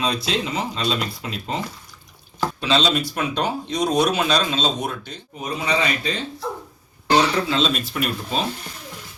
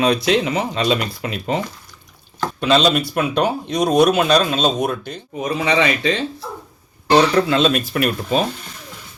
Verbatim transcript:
வச்சு நம்ம நல்லா மிக்ஸ் பண்ணிப்போம். இப்போ நல்லா மிக்ஸ் பண்ணிட்டோம். இது ஒரு ஒரு மணி நேரம் நல்லா ஊறட்டு. இப்போ ஒரு மணி நேரம் ஆகிட்டு ஒரு ட்ரிப் நல்லா மிக்ஸ் பண்ணி விட்டுப்போம்.